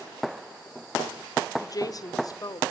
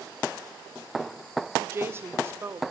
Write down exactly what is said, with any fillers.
Jason spoke.